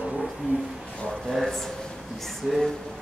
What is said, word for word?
Rukni, Ortec, Piscy,